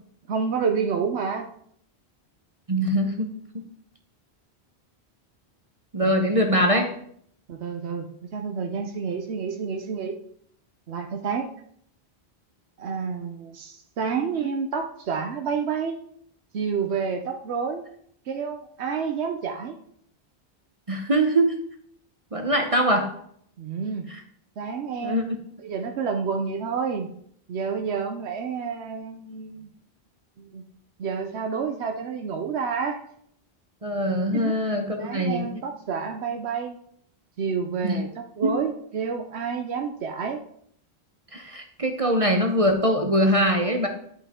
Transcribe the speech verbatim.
Không có được đi ngủ mà. Rồi đến lượt bà đấy. Từ từ từ, cho tôi thời gian suy nghĩ, suy nghĩ, suy nghĩ, suy nghĩ. Lại phải sáng. À, sáng em tóc xõa bay bay, chiều về tóc rối, kêu ai dám chải. Vẫn lại tóc à? Ừ. Sáng em, bây giờ nó cứ lần quần vậy thôi. Giờ bây giờ không lẽ giờ sao đối sao cho nó đi ngủ ra. Ờ, câu sáng này em tóc xõa bay bay, chiều về tóc rối, kêu ai dám chải. Cái câu này nó vừa tội vừa hài ấy bạn.